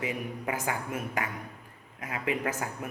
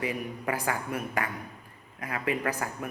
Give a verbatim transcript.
เป็นปราสาทเมืองต่ำนะฮะเป็นปราสาทเมือง